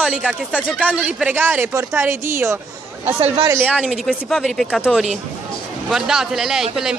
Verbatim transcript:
cattolica che sta cercando di pregare e portare Dio a salvare le anime di questi poveri peccatori. Guardatele, lei, quella in